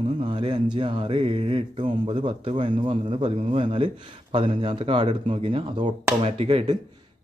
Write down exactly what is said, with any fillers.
മൂന്ന് നാല് അഞ്ച് ആറ് ഏഴ് എട്ട് ഒമ്പത് പത്ത് പതിനൊന്ന് പന്ത്രണ്ട് പതിമൂന്ന് പതിനാല് പതിനഞ്ചാമത്തെ കാർഡ് എടുത്ത് നോക്കി കഴിഞ്ഞാൽ അത് ഓട്ടോമാറ്റിക്കായിട്ട്